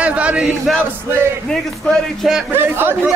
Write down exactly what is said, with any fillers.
I didn't even never slid. Niggas swear they trap, but they so